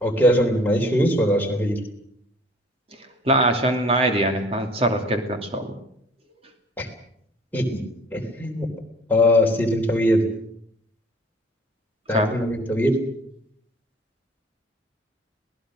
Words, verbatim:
اوكي، عشان معيش فلوس ولا عشان فقير؟ لا عشان عادي يعني احنا هنتصرف كده كده ان شاء الله. اه، ستيفن كوير. تعرف فعلا. انه طويل.